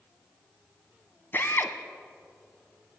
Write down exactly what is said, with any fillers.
(no speech)